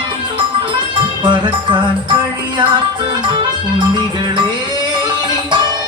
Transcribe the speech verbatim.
പറക്കാൻ കഴിയാത്ത ഉണ്ണികളെ